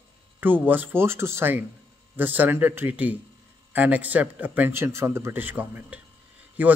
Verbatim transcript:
too was forced to sign the surrender treaty and accept a pension from the British government. He was